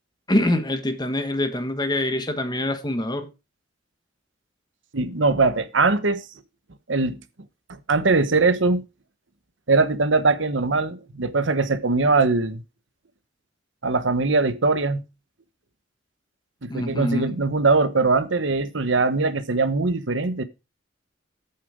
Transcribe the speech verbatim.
El titán de, el titán de ataque de Grisha también era fundador. Sí, no, espérate. Antes, el, antes de ser eso, era titán de ataque normal. Después fue que se comió al, a la familia de Historia. Y fue que consiguió Ujú. el fundador. Pero antes de esto ya, mira que sería muy diferente.